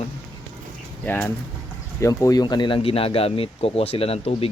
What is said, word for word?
Yan. Yan po yung kanilang ginagamit. Kukuha sila ng tubig.